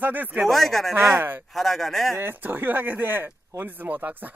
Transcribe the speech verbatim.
さですけど。弱いからね、はい、腹がね。というわけで、本日もたくさん